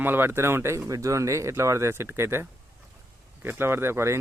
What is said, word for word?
కొమ్మలు పడుతూనే ఉంటాయి. మీరు చూడండి ఎట్లా పడతాయి చెట్టుకైతే, ఎట్లా పడతాయి ఒక రేంజ్